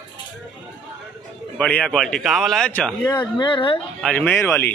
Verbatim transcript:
बढ़िया क्वालिटी। कहाँ वाला है? अच्छा, ये अजमेर है। अजमेर वाली।